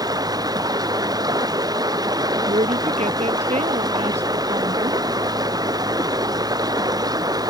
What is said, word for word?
Where did you get that tail, asked Farmer.